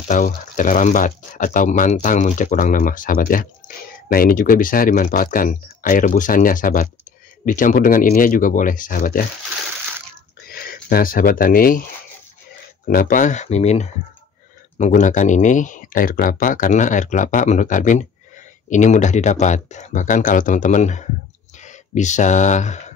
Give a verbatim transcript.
atau terlambat atau mantang muncul kurang nama sahabat ya. Nah ini juga bisa dimanfaatkan air rebusannya sahabat, dicampur dengan ini juga boleh sahabat ya. Nah sahabat tani, kenapa Mimin menggunakan ini air kelapa? Karena air kelapa menurut admin ini mudah didapat. Bahkan kalau teman-teman bisa